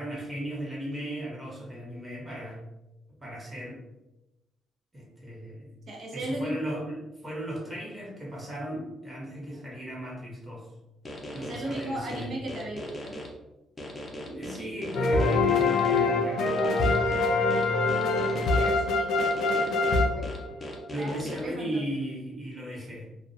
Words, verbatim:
grandes genios del anime, a grosos del anime, para, para hacer, este, sea, esos fueron los, fueron los trailers que pasaron antes de que saliera Matrix dos. No es el único anime que te habéis visto. Sí. Lo empecé a ver y, y lo dejé.